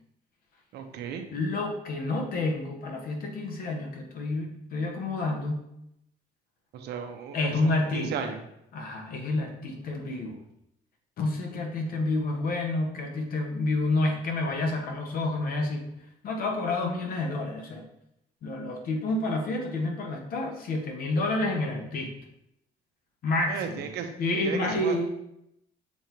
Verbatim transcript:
Ok. Lo que no tengo para la fiesta de quince años que estoy, estoy acomodando O sea, un- es un son quince artista. años. Ajá, es el artista en vivo. No sé qué artista en vivo es bueno, qué artista en vivo no es que me vaya a sacar los ojos, no es así. No, te voy a cobrar dos millones de dólares. O sea, lo- los tipos para la fiesta tienen para gastar siete mil dólares en el artista. Eh, tiene Máximo. que, Y, tiene que ma- ser un, ar- y